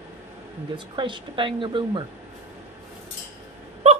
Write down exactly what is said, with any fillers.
And gets crashed to bang a boomer.